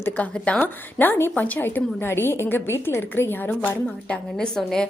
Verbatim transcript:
அதுக்காகத்தான் நானே பஞ்சாயத்து முன்னாடி எங்கள் வீட்டில் இருக்கிற யாரும் வரமாட்டாங்கன்னு சொன்னேன்.